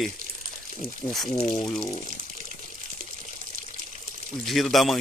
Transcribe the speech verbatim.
o, o, o, o enredo da manhã.